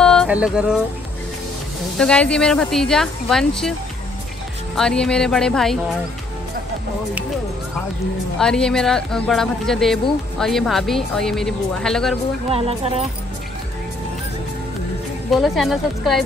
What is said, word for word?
Hello करो। तो guys ये मेरा भतीजा वंश और ये मेरे बड़े भाई और ये मेरा बड़ा भतीजा देबू और ये भाभी और ये मेरी बुआ। हेलो करो बुआ। हेलो करो। बोलो चैनल सब्सक्राइब